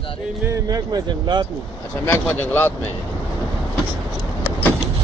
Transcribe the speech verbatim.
मैं महकमा जंगलात में। अच्छा, महकमा जंगलात में।